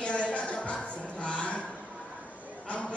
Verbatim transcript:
อะไรราชภัฏสงขลาอำเภอ